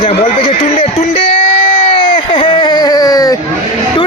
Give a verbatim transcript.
বল পেয়েছে টুন্ডে টুন্ডে